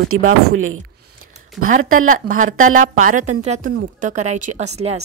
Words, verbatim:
ज्योतिबा फुले. भारताला भारताला पारतंत्र्यातून मुक्त करायचे असल्यास